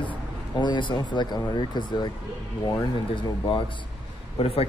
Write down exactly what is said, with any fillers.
Only I still don't feel like I'm hungry because they're like worn and there's no box. But if I